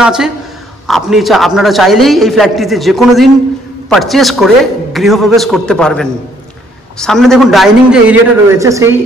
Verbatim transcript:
আছে। আপনি আপনারা চাইলেই এই ফ্ল্যাটটিতে যে কোনো দিন পারচেস করে গৃহপ্রবেশ করতে পারবেন। সামনে দেখুন ডাইনিং যে এরিয়াটা রয়েছে সেই